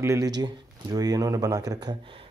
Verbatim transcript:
ले लीजिए जो ये इन्होंने बना के रखा है।